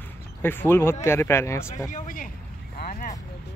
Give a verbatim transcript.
भाई फूल बहुत प्यारे प्यारे हैं इस पर।